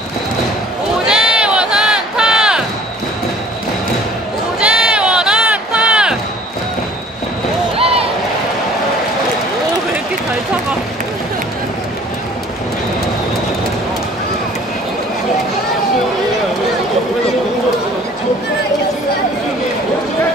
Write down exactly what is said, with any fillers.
잘 참아.